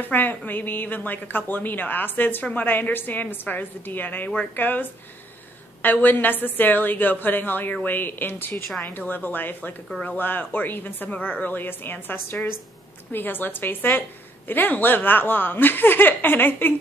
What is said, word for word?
different, maybe even like a couple amino acids from what I understand as far as the D N A work goes. I wouldn't necessarily go putting all your weight into trying to live a life like a gorilla or even some of our earliest ancestors, because let's face it, they didn't live that long. And I think